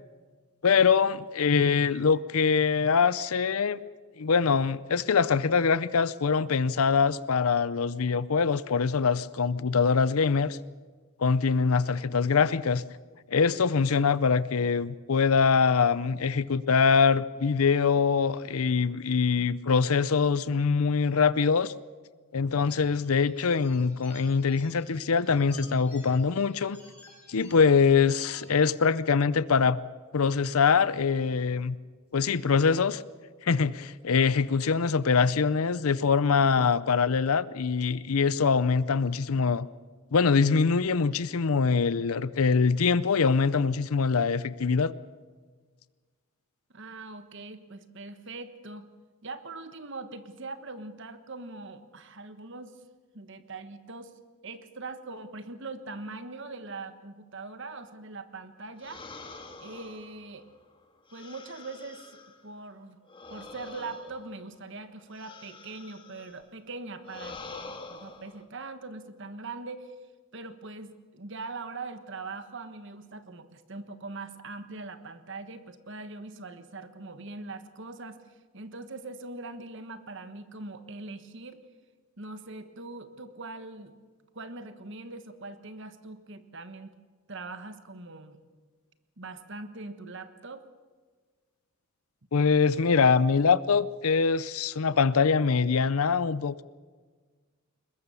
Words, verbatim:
Pero, eh, lo que hace, bueno, es que las tarjetas gráficas fueron pensadas para los videojuegos, por eso las computadoras gamers contienen las tarjetas gráficas. Esto funciona para que pueda mm, ejecutar video y, y procesos muy rápidos. Entonces, de hecho, en, con- en inteligencia artificial también se está ocupando mucho y pues es prácticamente para procesar, eh, pues sí, procesos, ejecuciones, operaciones de forma paralela y, y eso aumenta muchísimo, bueno, disminuye muchísimo el, el tiempo y aumenta muchísimo la efectividad. Ah, ok, pues perfecto. Ya por último, te quisiera preguntar como algunos detallitos extras, como por ejemplo el tamaño de la computadora, o sea, de la pantalla. Eh, pues muchas veces por, por ser laptop me gustaría que fuera pequeño, pero pequeña para que pues no pese tanto, no esté tan grande, pero pues ya a la hora del trabajo a mí me gusta como que esté un poco más amplia la pantalla y pues pueda yo visualizar como bien las cosas. Entonces es un gran dilema para mí como elegir, no sé, tú, tú cuál, cuál me recomiendes o cuál tengas tú que también trabajas como bastante en tu laptop. Pues mira, mi laptop es una pantalla mediana, un poco